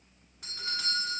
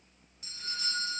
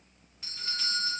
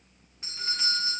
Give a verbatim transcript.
(no speech)